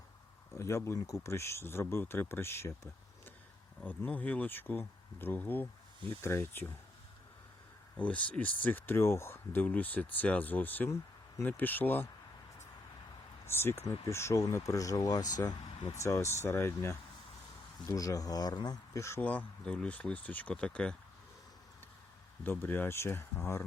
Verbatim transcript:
яблуньку зробив три прищепи. Одну гілочку, другу і третю. Ось із цих трьох, дивлюся, ця зовсім не пішла. Сік не пішов, не прижилася. Оця ось середня дуже гарно пішла. Дивлюсь, листячко таке добряче, гарне.